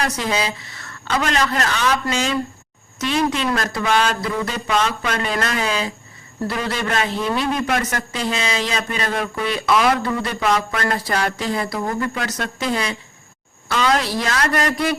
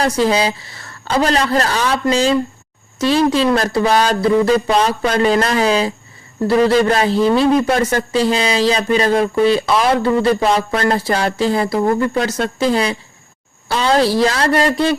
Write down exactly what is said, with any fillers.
से है। अव्वल आखिर आपने तीन तीन मरतबा दुरूद पाक पढ़ लेना है। दुरूद इब्राहिमी भी पढ़ सकते हैं या फिर अगर कोई और दुरूद पाक पढ़ना चाहते हैं तो वो भी पढ़ सकते हैं। और याद रखें